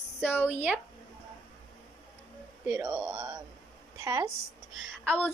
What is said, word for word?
So yep, little um, test. I will